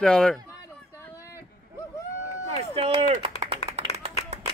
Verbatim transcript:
Stellar. Nice, Stellar.